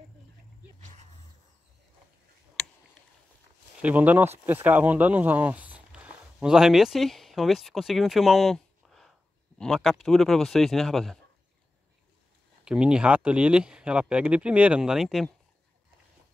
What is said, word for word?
Vocês vão dando umas pescadas, vão dando uns, uns arremessos e vamos ver se conseguimos filmar um, uma captura pra vocês, né, rapaziada? Que o mini rato ali, ele, ela pega de primeira, não dá nem tempo.